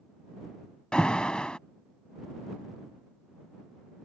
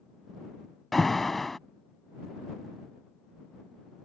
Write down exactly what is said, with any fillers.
(no speech)